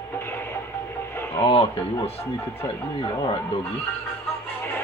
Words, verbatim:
Oh, okay, you want to sneak attack me? Alright, doggy.